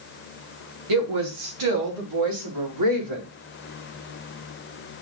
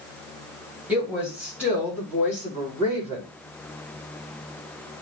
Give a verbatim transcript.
It was still the voice of a raven.